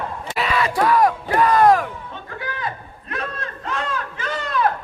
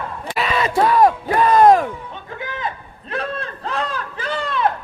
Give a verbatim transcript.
대통령!